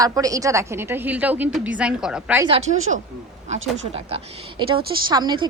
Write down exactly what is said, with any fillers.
তারপরে এটা দেখেন, এটা হিলটাও কিন্তু ডিজাইন করা, প্রাইস আঠেরোশো আঠেরোশো টাকা। এটা হচ্ছে সামনে থেকে